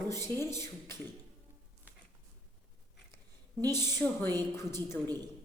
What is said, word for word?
মানুষের সুখে। নিঃস্ব হয়ে খুঁজি তোরে।